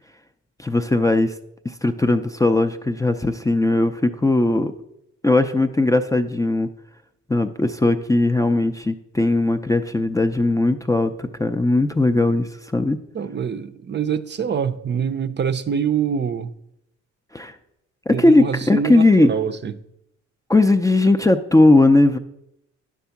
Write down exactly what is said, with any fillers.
que você vai es- estruturando sua lógica de raciocínio. Eu fico, eu acho muito engraçadinho uma pessoa que realmente tem uma criatividade muito alta, cara. É muito legal isso, sabe? Não, mas, mas é, sei lá, me, me parece meio É um aquele, é raciocínio natural, aquele assim. coisa de gente à toa, né?